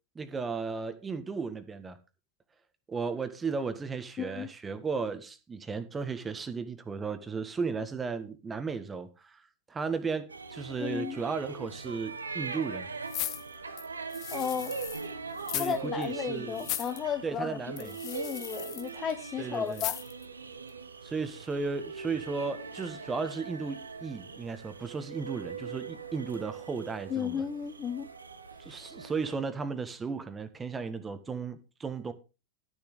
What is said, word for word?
那个印度那边的。我我记得我之前学嗯学过，以前中学学世界地图的时候，就是苏里南是在南美洲，它那边就是主要嗯，人口是印度人，哦，所以估计他在南美洲，是，然后他的主对，他要人口在南美，是印度人，那太蹊对对对，跷了吧？所以所以所以说就是主要是印度裔，应该说不说是印度人，就说印印度的后代这种的，嗯哼嗯哼，所以说呢，他们的食物可能偏向于那种中中东。